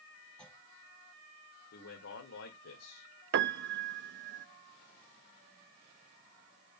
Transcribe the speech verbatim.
We went on like this.